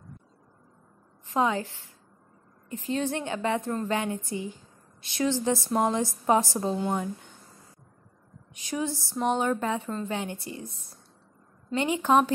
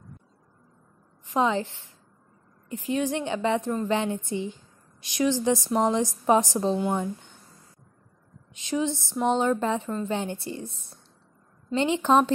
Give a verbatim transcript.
five. If using a bathroom vanity, choose the smallest possible one. Choose smaller bathroom vanities. Many companies